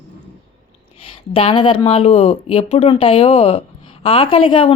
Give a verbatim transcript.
దాన ధర్మాలు ఎప్పుడుంటాయో, ఆకలిగా